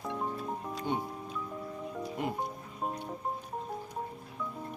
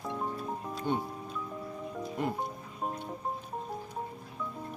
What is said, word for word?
อืมอืม